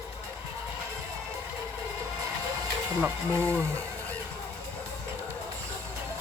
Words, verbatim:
สำหรับโบ